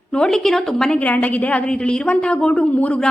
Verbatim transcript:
ನೋಡ್ಲಿಕ್ಕೇನೋ ತುಂಬಾನೇ ಗ್ರ್ಯಾಂಡ್ ಆಗಿದೆ. ಆದರೆ ಇದರಲ್ಲಿ ಇರುವಂತಹ ಗೋಲ್ಡ್ ಮೂರು ಗ್ರಾಮ್